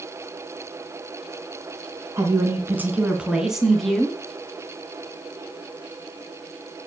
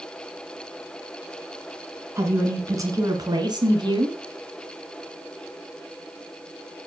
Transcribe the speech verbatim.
Have you any particular place in view?